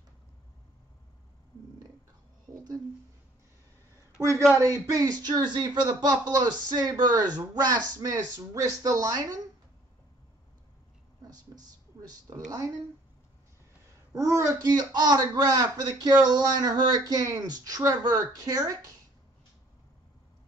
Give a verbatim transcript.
Nick Holden. We've got a base jersey for the Buffalo Sabres, Rasmus Ristolainen. Rasmus Ristolainen. Rookie autograph for the Carolina Hurricanes, Trevor Carrick.